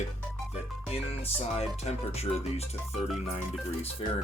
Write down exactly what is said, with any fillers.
the inside temperature of these to thirty-nine degrees Fahrenheit.